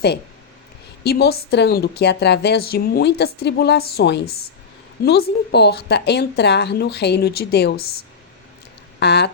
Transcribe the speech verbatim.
fé e mostrando que através de muitas tribulações nos importa entrar no reino de Deus. A